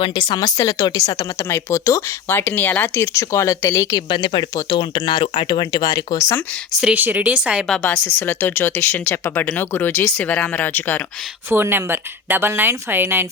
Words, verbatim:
వంటి సమస్యలతోటి సతమతమైపోతూ వాటిని ఎలా తీర్చుకోవాలో తెలియక ఇబ్బంది పడిపోతూ ఉంటున్నారు. అటువంటి వారి కోసం శ్రీ షిరిడి సాయిబాబా ఆశీస్సులతో జ్యోతిష్యం చెప్పబడును గురూజీ శివరామరాజు గారు. Phone number double nine five nine